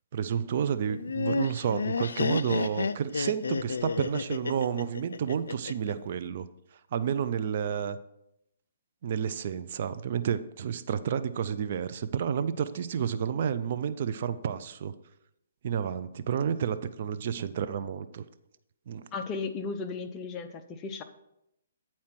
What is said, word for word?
Presuntuosa di non lo so, in qualche modo cre sento che sta per nascere un nuovo movimento molto simile a quello, almeno nel nell'essenza. Ovviamente so si tratterà di cose diverse, però nell'ambito artistico secondo me è il momento di fare un passo in avanti. Probabilmente la tecnologia c'entrerà molto. Mh. Anche lì l'uso dell'intelligenza artificiale.